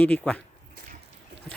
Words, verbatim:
นี่ดีกว่า